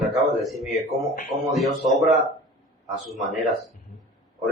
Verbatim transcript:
Acabas de decir, Miguel, cómo, cómo Dios obra a sus maneras.